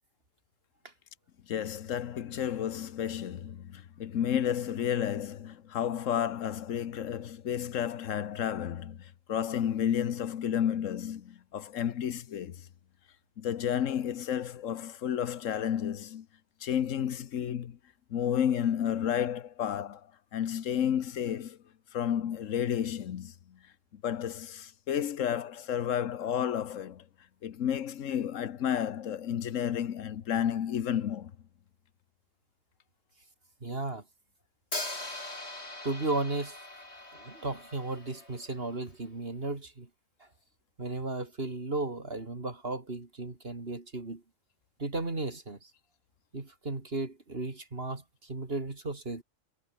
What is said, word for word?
Yes, that picture was special. It made us realize how far a spa- uh, spacecraft had traveled, crossing millions of kilometers of empty space. The journey itself was full of challenges, changing speed, moving in a right path, and staying safe from radiations. But the spacecraft survived all of it. It makes me admire the engineering and planning even more. Yeah, to be honest, talking about this mission always give me energy. Whenever I feel low, I remember how big dream can be achieved with determinations. If you can create reach Mars with limited resources,